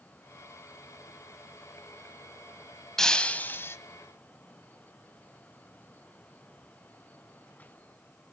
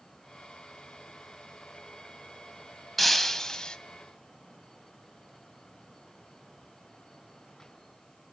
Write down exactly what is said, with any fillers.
(no speech)